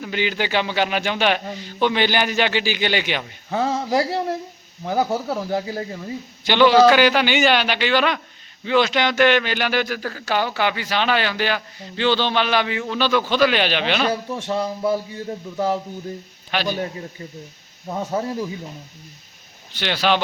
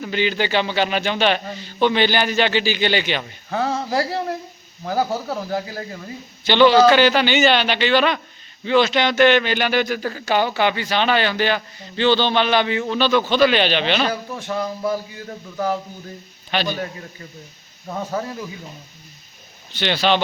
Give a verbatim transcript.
Breed ਤੇ ਕੰਮ ਕਰਨਾ ਚਾਹੁੰਦਾ ਉਹ ਮੇਲਿਆਂ 'ਚ ਜਾ ਕੇ ਟੀਕੇ ਲੈ ਕੇ ਆਵੇ। ਹਾਂ ਲੈ ਕੇ ਆਉਣੇ ਜੀ, ਮੈਂ ਤਾਂ ਖੁਦ ਘਰੋਂ ਜਾ ਕੇ ਲੈ ਕੇ ਆਉਣਾ ਜੀ। ਚਲੋ ਘਰੇ ਤਾਂ ਨਹੀਂ ਜਾ ਜਾਂਦਾ ਕਈ ਵਾਰ ਵੀ ਉਸ ਟਾਈਮ ਤੇ ਮੇਲਿਆਂ ਦੇ ਵਿੱਚ ਕਾਫੀ ਸਾਣ ਆਏ ਹੁੰਦੇ ਆ ਵੀ ਉਦੋਂ ਮੰਨ ਲਾ ਵੀ ਉਹਨਾਂ ਤੋਂ ਖੁਦ ਲਿਆ ਜਾਵੇ ਹਨਾ। ਸਭ ਤੋਂ ਸ਼ਾਮ ਬਾਲਕੀ ਤੇ ਬਤਾਲ ਟੂ ਦੇ ਲੈ ਕੇ ਰੱਖੇ ਪਏ ਗਾਹਾਂ ਸਾਰੀਆਂ ਦੇ ਉਹੀ ਲਾਉਣਾ।